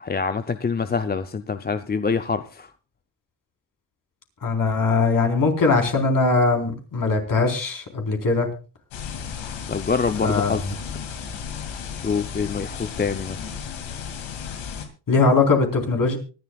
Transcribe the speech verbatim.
هي عامة كلمة سهلة بس انت مش عارف تجيب اي حرف. انا يعني ممكن عشان انا ما لعبتهاش قبل كده. طب جرب برضو آه حظك. شوف ايه المفروض تاني مثلا. ليها علاقة بالتكنولوجيا.